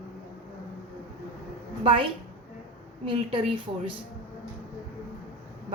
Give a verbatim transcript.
by military force.